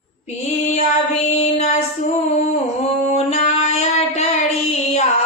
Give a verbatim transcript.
पिया बिन सूना